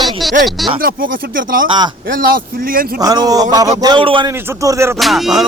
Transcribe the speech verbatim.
దేవుడు అని నీ చుట్టూరు తిరుగుతున్నా